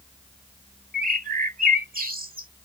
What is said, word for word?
(no speech)